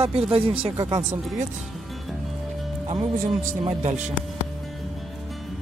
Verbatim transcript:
Передадим всем каканцам привет, а мы будем снимать дальше.